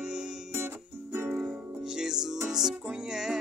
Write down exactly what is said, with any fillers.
Jesus conhece.